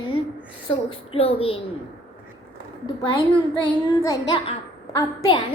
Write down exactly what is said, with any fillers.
സ്ലോവിയൻ. ദുബായിൽ നിന്ന് എൻ്റെ അപ്പയാണ്